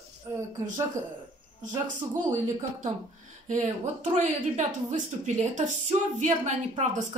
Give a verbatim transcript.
э, Жак, Жак Сугол или как там. Э, вот трое ребят выступили. Это все верно, они правда сказали.